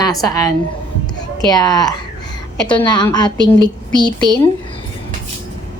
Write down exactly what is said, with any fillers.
nasaan. Kaya ito na ang ating ligpitin.